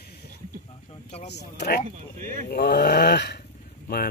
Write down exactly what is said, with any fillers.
Trek. Wah, mantap.